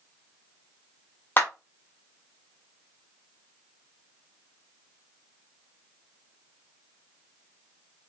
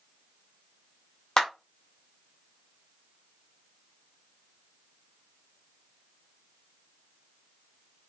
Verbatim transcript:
(no speech)